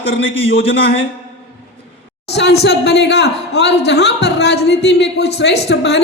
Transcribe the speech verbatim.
करने की योजना है। सांसद बनेगा और जहां पर राजनीति में कोई श्रेष्ठ बने